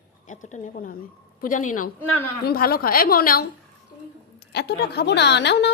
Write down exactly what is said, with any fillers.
এতটা নেব না আমি। পূজা নিয়ে নাও। না না তুমি ভালো খাও। এই মৌ নাও, এতটা খাবো না। নাও নাও।